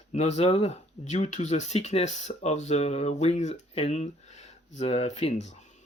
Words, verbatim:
nozzle due to the thickness of the wings and the fins.